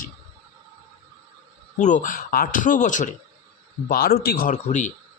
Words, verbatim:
পুরো আঠেরো বছরে বারোটি ঘর ঘুরিয়ে